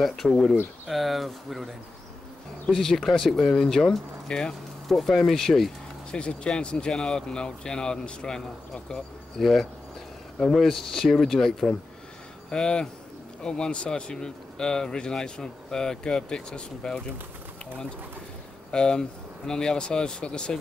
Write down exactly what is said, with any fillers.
Natural Woodward? Uh, Whittleton. This is your classic then, John? Yeah. What family is she? She's a Jansen Jan Arden, old Jan Arden strain I've got. Yeah. And where does she originate from? Uh, on one side she uh, originates from uh, Gerb Dictus from Belgium, Holland. Um, and on the other side she's got the Super